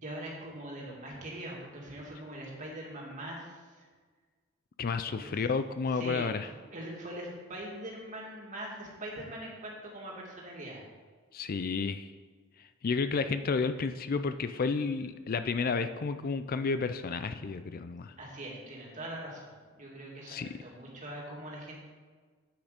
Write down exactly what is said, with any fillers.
y ahora es como de los más queridos, porque al final fue como el Spider-Man más... ¿Qué más sufrió como por Sí, ahora? él fue el Spider-Man más Spider-Man en cuanto como a personalidad. Sí. Yo creo que la gente lo vio al principio porque fue el- la primera vez como que hubo un cambio de personaje, yo creo nomás. Así es, tiene toda la razón. Yo creo que eso Sí, afectó mucho a cómo la gente